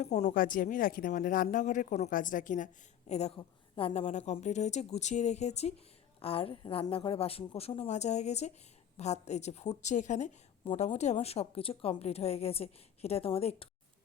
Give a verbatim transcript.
কোনো কাজই আমি রাখি না, মানে রান্নাঘরের কোনো কাজ রাখি না। এই দেখো রান্নাবান্না কমপ্লিট হয়েছে, গুছিয়ে রেখেছি, আর রান্নাঘরে বাসন কোসনও মাজা হয়ে গেছে, ভাত এই যে ফুটছে এখানে, মোটামুটি আমার সব কিছু কমপ্লিট হয়ে গেছে। সেটা তোমাদের একটু